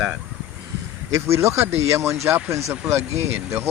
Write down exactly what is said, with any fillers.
That. If we look at the Yemonja principle again, the whole